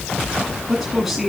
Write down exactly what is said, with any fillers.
Let's go see